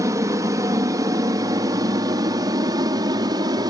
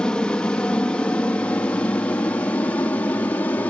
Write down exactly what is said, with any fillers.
(no speech)